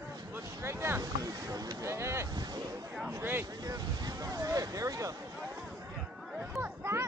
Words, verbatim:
Look straight down. Hey, hey, hey. Straight. There we go.